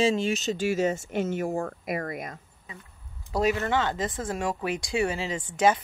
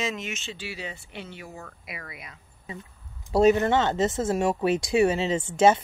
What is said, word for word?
And you should do this in your area. Believe it or not, this is a milkweed too, and it is definitely